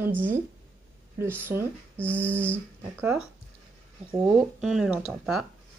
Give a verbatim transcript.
on dit le son Z, d'accord? Ro, on ne l'entend pas.